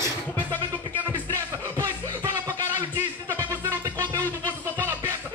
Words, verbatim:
O pensamento pequeno me estressa, pois fala pra caralho disso, então pra você não ter conteúdo, você só fala peça.